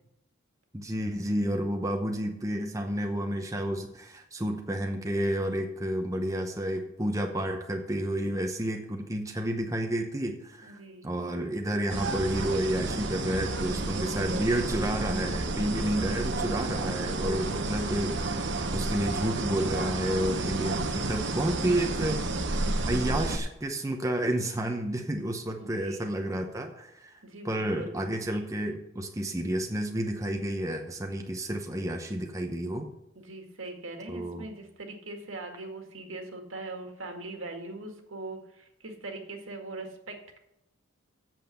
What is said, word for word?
जी जी, और वो बाबूजी पे सामने वो हमेशा उस सूट पहन के और एक बढ़िया सा एक पूजा पाठ करती हुई वैसी एक उनकी छवि दिखाई गई थी। और इधर यहाँ पर हीरो अय्याशी कर रहा है, दोस्तों के साथ बियर चुरा रहा है, पी भी नहीं रहा है, वो चुरा रहा है और मतलब उसके लिए झूठ बोल रहा है और के लिए मतलब बहुत ही एक अय्याश किस्म का इंसान उस वक्त ऐसा लग रहा था। जी पर बिल्कुल। आगे चल के उसकी सीरियसनेस भी दिखाई गई है, ऐसा नहीं कि सिर्फ अय्याशी दिखाई गई हो। जी, सही कह रहे तो हैं। इसमें जिस तरीके से आगे वो सीरियस होता है और फैमिली वैल्यूज को किस तरीके से वो रेस्पेक्ट